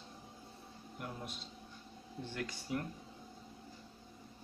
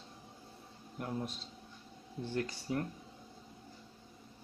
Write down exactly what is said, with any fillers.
Vamos dizer que sim.